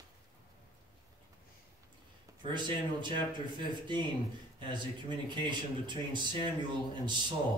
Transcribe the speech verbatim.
First Samuel chapter fifteen has a communication between Samuel and Saul.